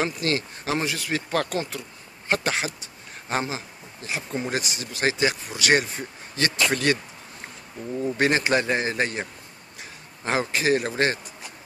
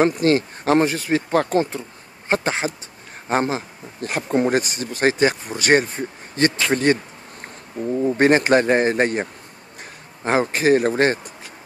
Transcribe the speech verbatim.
فهمتني. اما جو سوي با كونتر حتى حد، اما يحبكم ولاد سيدي بوسعيد يقفوا رجال في يد في اليد وبينات الايام. هاكا الاولاد